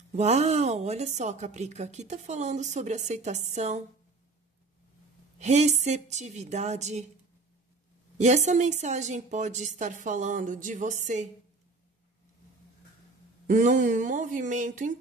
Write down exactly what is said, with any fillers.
Uau, olha só, Caprica, aqui tá falando sobre aceitação, receptividade. E essa mensagem pode estar falando de você num movimento